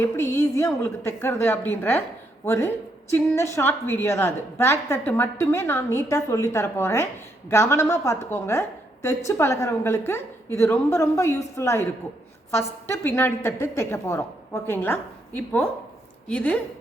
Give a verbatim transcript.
எப்படி ஈஸியாக உங்களுக்கு தைக்கிறது அப்படின்ற ஒரு சின்ன ஷார்ட் வீடியோ தான் அது. பேக் தட்டு மட்டுமே நான் நீட்டாக சொல்லித்தர போகிறேன். கவனமாக பார்த்துக்கோங்க. தைச்சு பழகிறவங்களுக்கு இது ரொம்ப ரொம்ப யூஸ்ஃபுல்லாக இருக்கும். ஃபஸ்ட்டு பின்னாடி தட்டு தைக்க போகிறோம். ஓகேங்களா? இப்போது இது